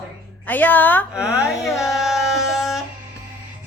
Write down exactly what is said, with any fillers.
Aya! Aya!